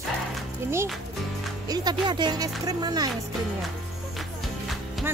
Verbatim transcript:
Ini, ini tadi ada yang es krim, mana es krimnya?